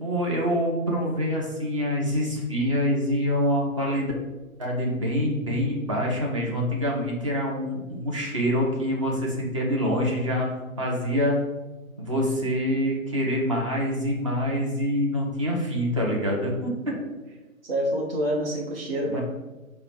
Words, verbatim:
Pô, eu provei assim as esfirras e é uma qualidade bem, bem baixa mesmo. Antigamente era um, um cheiro que você sentia de longe, já fazia você querer mais e mais e não tinha fim, tá ligado? Sai flutuando assim com o cheiro, né?